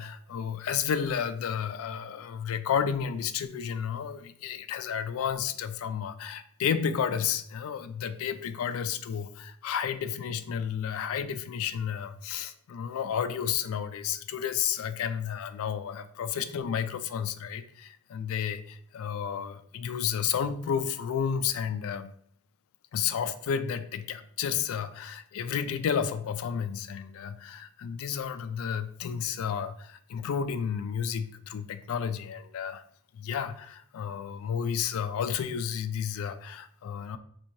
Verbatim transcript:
Oh, as well, uh, the uh, recording and distribution, you know, it has advanced from uh, tape recorders, you know, the tape recorders to high definition, uh, high definition uh, you know, audios nowadays. Students uh, can uh, now have professional microphones, right? And they uh, use uh, soundproof rooms and uh, software that captures uh, every detail of a performance, and, uh, and these are the things uh, improved in music through technology. And uh, yeah, uh, movies uh, also use these uh, uh,